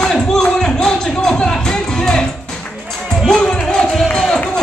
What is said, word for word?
Muy buenas noches, ¿cómo está la gente? Muy buenas noches a todos, ¿cómo